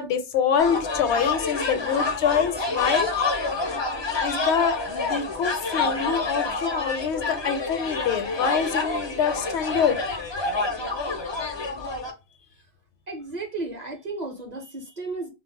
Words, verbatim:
default choice is the good choice. Why is the eco-friendly option always the alternative? Why isn't the standard? Exactly. I think also the system is